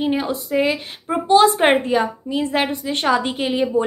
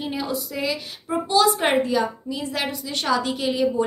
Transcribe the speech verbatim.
ने उससे प्रपोज कर दिया, मीन्स दैट उसने शादी के लिए बोला